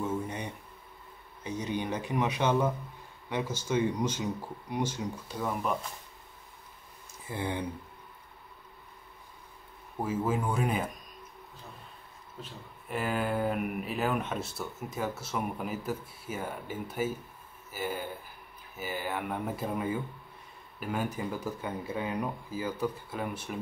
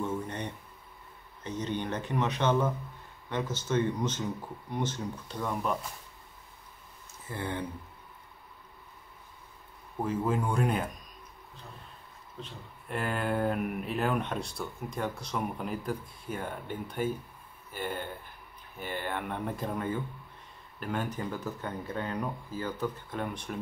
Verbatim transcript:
waaweynayeen ay yariyeen laakiin ma sha Allah meel kasto muslimku muslimku tagaanba een way way noorinayaan een ilaahay naxariisto intii aad ka soo maqnay dadkii dhintay ee ee aan garanayo dhamaantiin dadka aan garanayno iyo dadka kale muslim